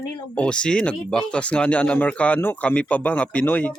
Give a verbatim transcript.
O si, nagbaktas nga ni ang Amerikano, kami pa ba nga Pinoy?